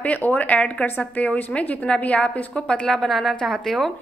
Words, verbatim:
पे और ऐड कर सकते हो इसमें जितना भी आप इसको पतला बनाना चाहते हो।